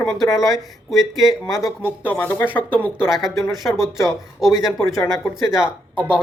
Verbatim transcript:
মন্ত্রণালয় কুয়েতকে মাদক মুক্ত মাদকাসক্ত মুক্ত রাখার জন্য সর্বোচ্চ অভিযান পরিচালনা করছে, যা অব্যাহত